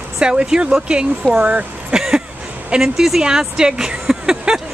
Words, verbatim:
So if you're looking for an enthusiastic